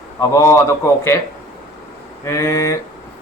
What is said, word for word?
അപ്പോൾ അതൊക്കെ ഓക്കെ.